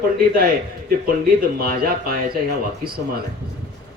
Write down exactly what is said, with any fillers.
पंडित आहे ते पंडित माझ्या पायाच्या ह्या वाकी समान आहे.